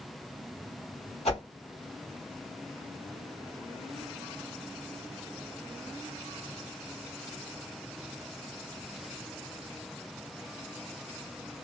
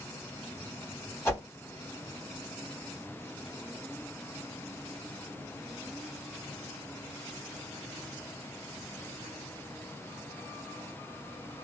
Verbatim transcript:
(no speech)